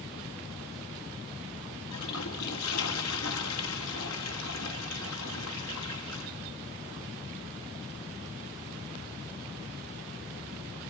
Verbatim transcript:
(no speech)